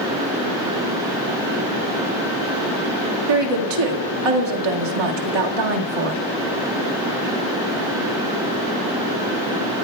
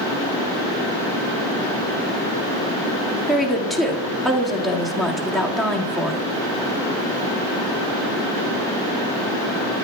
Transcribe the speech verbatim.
Very good too. Others have done as much without dying for it.